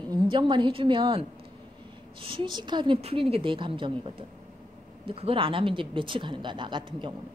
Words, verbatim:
인정만 해주면 순식간에 풀리는 게 내 감정이거든. 근데 그걸 안 하면 이제 며칠 가는 거야, 나 같은 경우는.